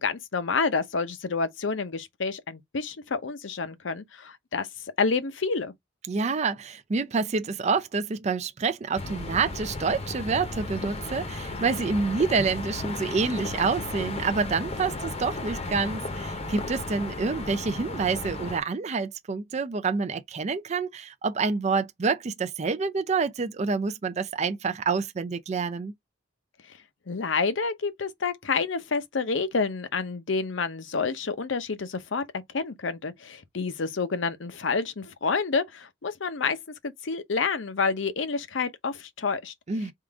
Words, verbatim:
ganz normal, dass solche Situationen im Gespräch ein bisschen verunsichern können. Das erleben viele. Ja, mir passiert es oft, dass ich beim Sprechen automatisch deutsche Wörter benutze, weil sie im Niederländischen so ähnlich aussehen, aber dann passt es doch nicht ganz. Gibt es denn irgendwelche Hinweise oder Anhaltspunkte, woran man erkennen kann, ob ein Wort wirklich dasselbe bedeutet oder muss man das einfach auswendig lernen? Leider gibt es da keine feste Regeln, an denen man solche Unterschiede sofort erkennen könnte. Diese sogenannten falschen Freunde muss man meistens gezielt lernen, weil die Ähnlichkeit oft täuscht.